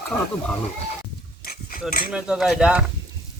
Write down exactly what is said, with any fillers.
খাওয়া তো ভালো। তো ডিমের তরকারিটা